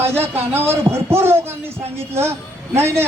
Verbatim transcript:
माझ्या कानावर भरपूर लोकांनी सांगितलं नाही नाही